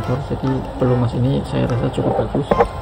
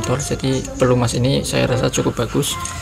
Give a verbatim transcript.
Jadi pelumas ini saya rasa cukup bagus.